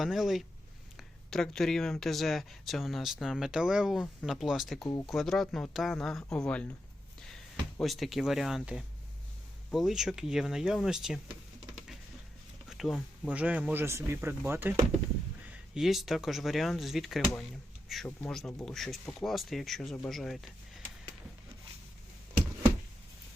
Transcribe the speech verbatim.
панелей тракторів ем те зет. Це у нас на металеву, на пластикову квадратну та на овальну. Ось такі варіанти поличок є в наявності. Хто бажає, може собі придбати. Є також варіант з відкриванням, щоб можна було щось покласти, якщо забажаєте.